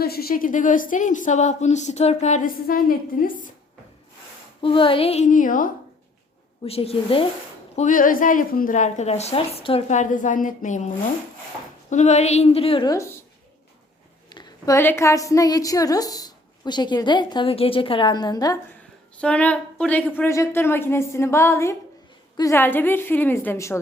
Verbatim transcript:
Şu şekilde göstereyim. Sabah bunu stör perdesi zannettiniz. Bu böyle iniyor. Bu şekilde. Bu bir özel yapımdır arkadaşlar. Stör perde zannetmeyin bunu. Bunu böyle indiriyoruz. Böyle karşısına geçiyoruz. Bu şekilde. Tabii gece karanlığında. Sonra buradaki projektör makinesini bağlayıp güzelce bir film izlemiş oluyoruz.